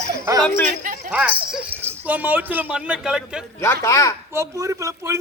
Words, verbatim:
தம்பி உன் மவுத்துல மண்ணை கலக்க பூரிப்புல போய்